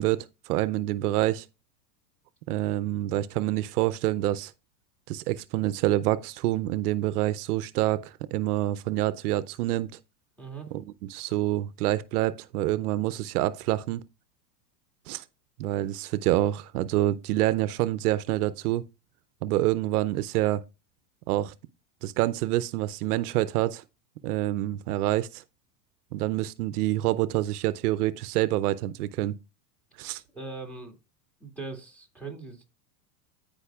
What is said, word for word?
wird, vor allem in dem Bereich, ähm, weil ich kann mir nicht vorstellen, dass das exponentielle Wachstum in dem Bereich so stark immer von Jahr zu Jahr zunimmt Mhm. und so gleich bleibt, weil irgendwann muss es ja abflachen, weil es wird ja auch, also die lernen ja schon sehr schnell dazu, aber irgendwann ist ja auch das ganze Wissen, was die Menschheit hat, ähm, erreicht und dann müssten die Roboter sich ja theoretisch selber weiterentwickeln. Ähm, das können die